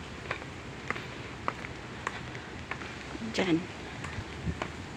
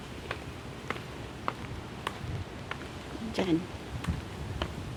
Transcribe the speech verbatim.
Diyan.